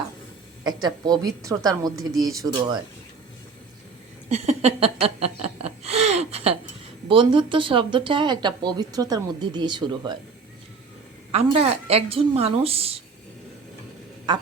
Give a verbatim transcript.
একটা পবিত্রতার মধ্যে দিয়ে শুরু হয়। বন্ধুত্ব শব্দটা একটা পবিত্রতার মধ্যে দিয়ে শুরু হয়। আমরা একজন মানুষ